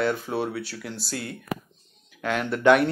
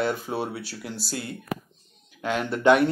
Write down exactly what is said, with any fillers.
floor which you can see, and the dining